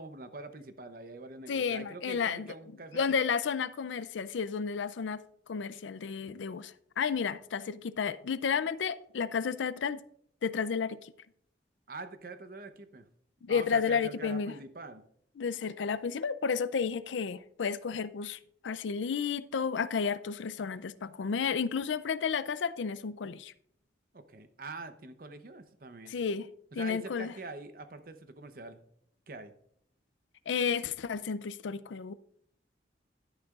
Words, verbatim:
por la cuadra principal, ahí hay varios negocios. Sí, Ay, en la, yo, donde la zona comercial, sí, es donde la zona comercial de, de Bosa. Ay, mira, está cerquita. Literalmente, la casa está detrás, detrás del Arequipe. Ah, ¿te queda detrás del Arequipe? Ah, detrás o sea, del Arequipe, mira. Principal. De cerca de la principal, por eso te dije que puedes coger bus facilito, acá hay hartos restaurantes para comer, incluso enfrente de la casa tienes un colegio. Ok, ah, ¿tiene colegio? Eso también. Sí, o sea, tiene colegio. ¿Qué hay, aparte del centro comercial? ¿Qué hay? Eh, está el centro histórico de Bogotá.